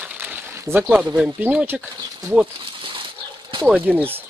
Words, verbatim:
Закладываем пенечек. Вот. Ну, один из